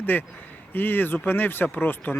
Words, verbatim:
і зупинився просто